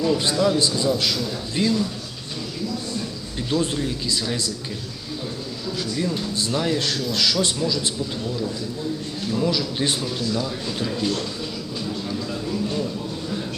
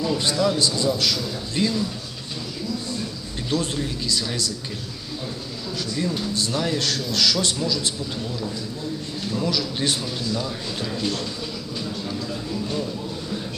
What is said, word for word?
Встав і сказав, що він підозрює якісь ризики, що він знає, що щось можуть спотворити і можуть тиснути на потерпілих.